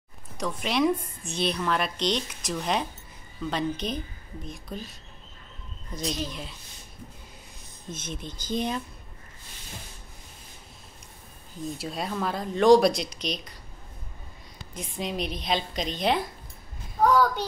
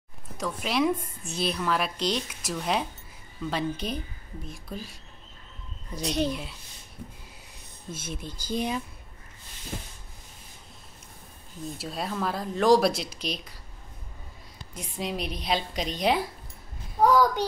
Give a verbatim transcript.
तो फ्रेंड्स ये हमारा केक जो है बनके बिल्कुल रेडी है। ये देखिए आप, ये जो है हमारा लो बजट केक जिसमें मेरी हेल्प करी है